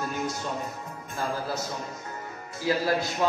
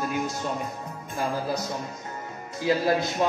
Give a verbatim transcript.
ನೀವು ಸ್ವಾಮಿ, ನಾವೆಲ್ಲ ಸ್ವಾಮಿ, ಈ ಎಲ್ಲ ವಿಶ್ವ